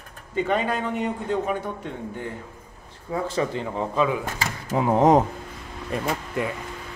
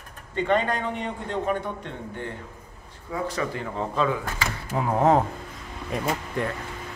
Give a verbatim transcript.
で外来の入浴でお金取ってるんで、宿泊者というのが分かるものを持って